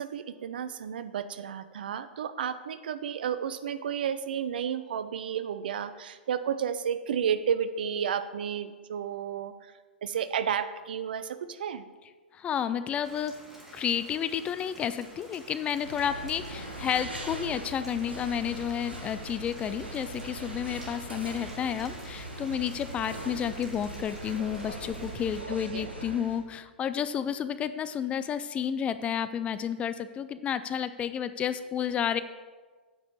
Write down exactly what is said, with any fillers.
अभी इतना समय बच रहा था, तो आपने कभी अ, उसमें कोई ऐसी नई हॉबी हो गया या कुछ ऐसे क्रिएटिविटी आपने जो ऐसे अडैप्ट की हो, ऐसा कुछ है? हाँ, मतलब क्रिएटिविटी तो नहीं कह सकती, लेकिन मैंने थोड़ा अपनी हेल्थ को ही अच्छा करने का मैंने जो है अ, चीज़ें करी। जैसे कि सुबह मेरे पास समय रहता है अब, तो मैं नीचे पार्क में जाके वॉक करती हूँ, बच्चों को खेलते हुए देखती हूँ। और जो सुबह-सुबह का इतना सुंदर सा सीन रहता है, आप इमेजिन कर सकते हो कितना अच्छा लगता है कि बच्चे स्कूल जा रहे हैं